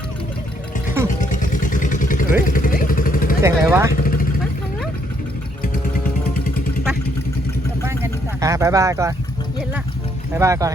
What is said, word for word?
เฮ้ยเสียงอะไรวะไปกลับบ้านกันดีกว่าอ่ะบายบายก่อนเย็นละบายบายก่อน